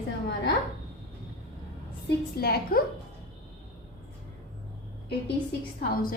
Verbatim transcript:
हमारा six lakh eighty six thousand